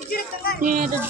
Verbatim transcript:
Ini ada